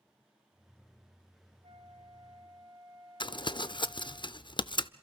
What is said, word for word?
(no speech)